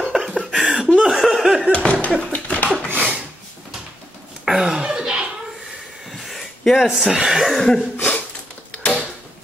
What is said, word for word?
Yes.